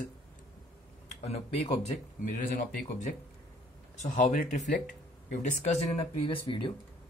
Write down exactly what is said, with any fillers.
an opaque object, mirror is an opaque object. So how will it reflect? We've discussed it in a previous video.